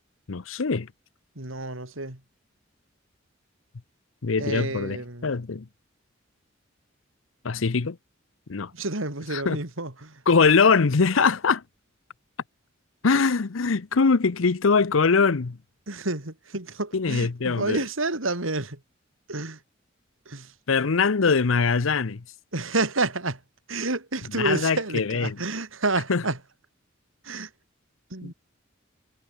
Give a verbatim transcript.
No sé. No, no sé. Voy a tirar por Eh, descarte. Pacífico. No. yo también puse lo mismo. Colón. ¿Cómo que Cristóbal Colón? ¿Quién es este Podría hombre? ser también. Fernando de Magallanes. Estuve Nada que cerca. ver.